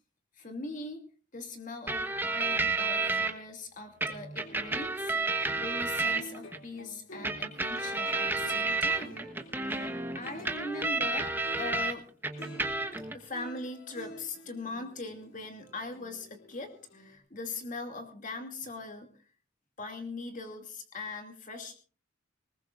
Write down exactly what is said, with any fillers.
For me, the smell of pine or forest after it rains bring a sense of peace and adventure at the same time. I remember uh, family trips to mountain when I was a kid. The smell of damp soil, pine needles, and fresh